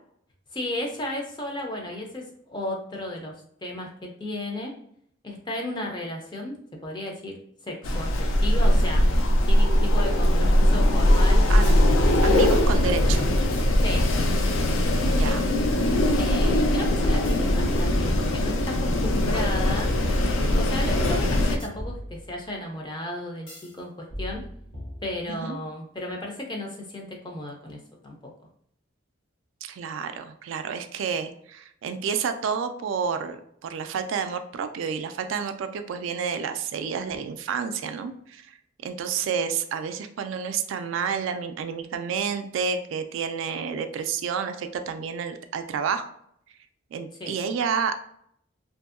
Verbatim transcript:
Sí, ella es sola, bueno, y ese es otro de los temas que tiene. Está en una relación, se podría decir, sexoafectiva, o sea, sin ningún tipo de compromiso formal. Ah, amigos con derecho. Sí. Ya. Eh, creo que se la tiene bastante, porque no está acostumbrada. O sea, lo que me parece tampoco es que se haya enamorado del chico en cuestión, pero, uh-huh. pero me parece que no se siente cómoda con eso tampoco. Claro, claro, es que empieza todo por, por la falta de amor propio y la falta de amor propio pues viene de las heridas de la infancia, ¿no? Entonces, a veces cuando uno está mal ami- anímicamente, que tiene depresión, afecta también al, al trabajo. En- y Sí. ella